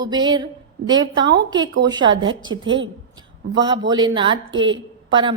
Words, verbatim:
कुबेर देवताओं के कोषाध्यक्ष थे। वह भोलेनाथ के परम